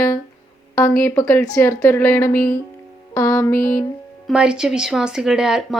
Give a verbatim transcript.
അങ്ങേ പക്കൽ ചേർത്തരുളയണമേ. ആമീൻ. മരിച്ച വിശ്വാസികളുടെ ആത്മാ